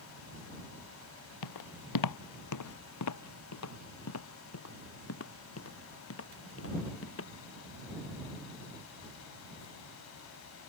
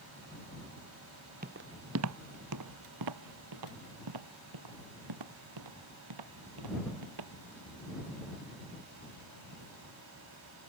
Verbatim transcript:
(no speech)